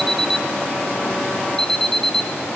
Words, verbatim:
(no speech)